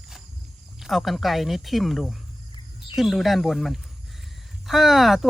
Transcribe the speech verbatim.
เอากรรไกรนี้ทิ่มดูทิ่มดูด้านบนมันถ้าตัว